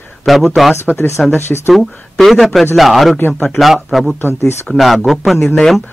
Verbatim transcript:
ప్రభుత్వ ఆసుపత్రి సందర్శిస్తూ పేద ప్రజల ఆరోగ్యం పట్ల ప్రభుత్వం తీసుకున్న గొప్ప నిర్ణయం